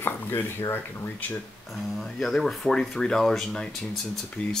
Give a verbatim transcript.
If I'm good here, I can reach it. Uh, yeah, they were forty-three dollars and nineteen cents a piece.